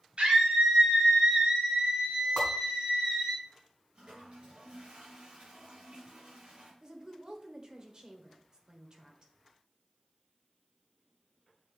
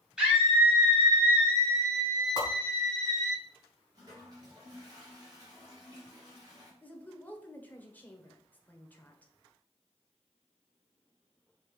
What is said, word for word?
There's a blue wolf in the treasure chamber, explained Trot.